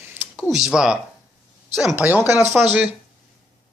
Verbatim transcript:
Kuźwa, co ja mam pająka na twarzy?